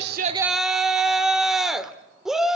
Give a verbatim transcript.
Sugar! Woo!